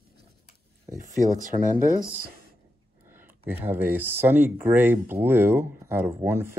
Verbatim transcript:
a Felix Hernandez. We have a Sunny Gray Blue out of one fifty.